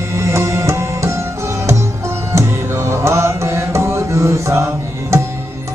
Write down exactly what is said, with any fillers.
Sami